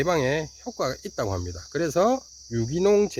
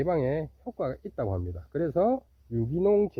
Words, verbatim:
예방에 효과가 있다고 합니다. 그래서 유기농